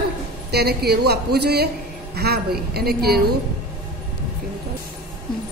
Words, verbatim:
તેને કેળું આપવું જોઈએ. હા ભાઈ, એને કેળું